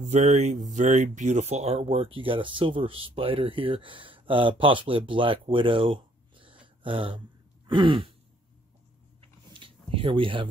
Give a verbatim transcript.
Very, very beautiful artwork. You got a silver spider here, uh, possibly a black widow. Um, here we have